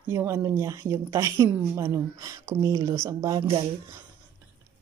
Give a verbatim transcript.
yung ano niya, yung time ano, kumilos, ang bagal.